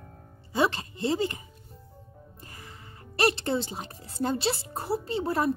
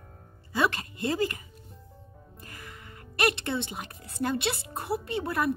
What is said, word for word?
Okay, here we go. It goes like this. Now just copy what I'm